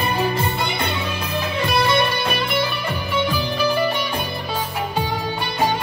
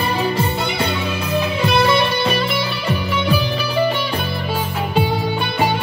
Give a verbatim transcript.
(no speech)